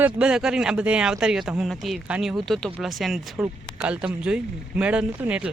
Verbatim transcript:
બધા કરીને આ બધા અહીંયા આવતા રહ્યો હતા. હું નથી કાની હું તો પ્લસ એને થોડુંક કાલ તમે જોઈ મેળા નહોતું ને એટલે